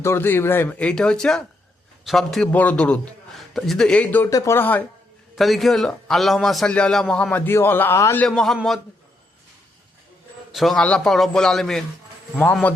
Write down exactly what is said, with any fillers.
দরুদ ইব্রাহিম এইটা হচ্ছে সব থেকে বড় দরুদ। যদি এই দরুদটা পড়া হয় তাহলে কি হলো, আল্লাহুম্মা সাল্লি আলা মুহাম্মাদ ওয়া আলা আলি মুহাম্মদ, স্বয়ং আল্লাহ পাক রব্বুল আলামিন মুহাম্মদ